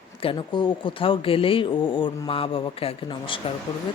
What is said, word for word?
কেন ও কোথাও গেলেই ও ওর মা বাবাকে আগে নমস্কার করবে।